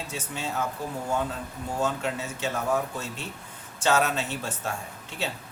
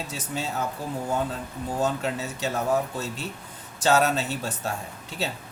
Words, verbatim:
जिसमें आपको move on move on करने के अलावा और कोई भी चारा नहीं बचता है। ठीक है।